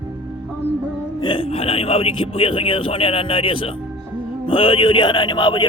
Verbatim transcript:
예, 하나님 아버지 기쁘게 생겨서 손해난 날이어서 어디 우리 하나님 아버지를